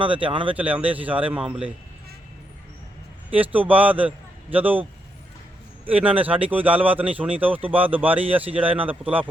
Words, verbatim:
ਦੇ ਧਿਆਨ ਵਿੱਚ ਲਿਆਂਦੇ ਸੀ ਸਾਰੇ ਮਾਮਲੇ। ਇਸ ਤੋਂ ਬਾਅਦ ਜਦੋਂ ਇਹਨਾਂ ਨੇ ਸਾਡੀ ਕੋਈ ਗੱਲਬਾਤ ਨਹੀਂ ਸੁਣੀ ਤਾਂ ਉਸ ਤੋਂ ਬਾਅਦ ਦੁਬਾਰੀ ਅਸੀਂ ਜਿਹੜਾ ਇਹਨਾਂ ਦਾ ਪੁਤਲਾ